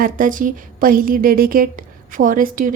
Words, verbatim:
भारताची पहिली dedicate forest